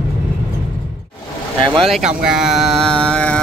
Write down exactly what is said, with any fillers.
Mới lấy công ra